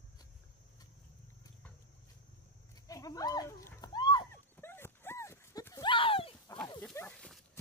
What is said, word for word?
Em ơi.